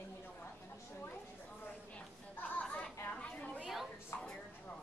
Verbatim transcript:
And you know what? Let me show you a trick. So after you do your square draw,